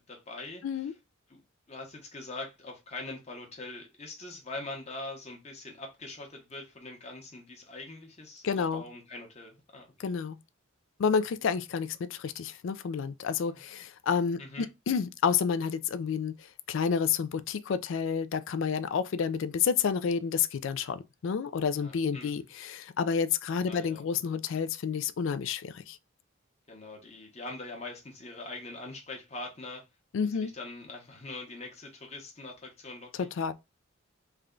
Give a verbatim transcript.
dabei. Mhm. Du du hast jetzt gesagt, auf keinen Fall Hotel. Ist es, weil man da so 'n bisschen abgeschottet wird von dem Ganzen, wie's eigentlich ist, oder Genau, warum kein Hotel? Ah, okay. genau. Weil man kriegt ja eigentlich gar nix mit richtig, ne, vom Land. Also, ähm, Mhm. außer man hat jetzt irgendwie 'n kleineres so 'n Boutique-Hotel, da kann man ja dann auch wieder mit den Besitzern reden, das geht dann schon, ne? Oder so 'n Ah, mhm. B&B. Aber jetzt grade bei Ah, den ja. großen Hotels finde ich's unheimlich schwierig. Genau, die die haben da ja meistens ihre eigenen Ansprechpartner, wo sie dich Mhm. dann einfach nur in die nächste Touristenattraktion locken. Total.